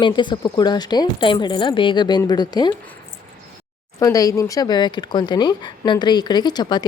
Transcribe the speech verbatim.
ಮೆಂತ್ಯ ಸೊಪ್ಪು ಕೂಡ ಅಷ್ಟೇ ಟೈಮ್ ಹಿಡಿಯಲ್ಲ, ಬೇಗ ಬೆಂದ್ಬಿಡುತ್ತೆ. ಒಂದು ಐದು ನಿಮಿಷ ಬೇಯಕ್ಕೆ ಇಟ್ಕೊತೀನಿ. ನಂತರ ಈ ಕಡೆಗೆ ಚಪಾತಿ